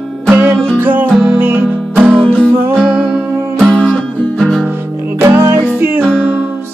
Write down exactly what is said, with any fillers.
when you call me on the phone, and I refuse